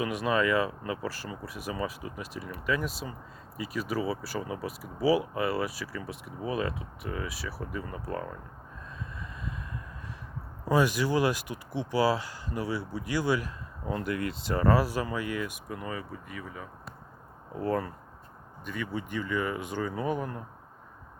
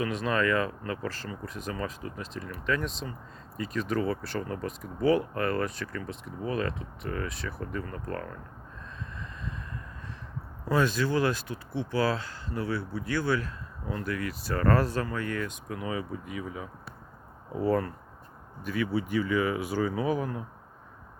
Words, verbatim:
Хто не знає, я на першому курсі займався тут настільним тенісом, тільки з другого пішов на баскетбол, але ще крім баскетболу я тут ще ходив на плавання. Ось, з'явилась тут купа нових будівель. Вон, дивіться, раз за моєю спиною будівля. Вон, дві будівлі зруйновано.